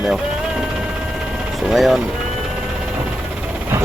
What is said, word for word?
So ngayon,